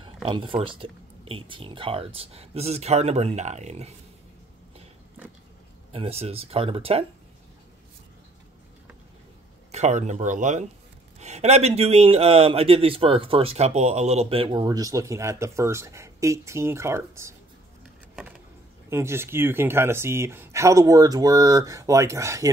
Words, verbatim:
um, the first eighteen cards. This is card number nine. And this is card number ten. Card number eleven. And I've been doing, um, I did these for our first couple a little bit where we're just looking at the first eighteen cards. And just you can kind of see how the words were, like, you know,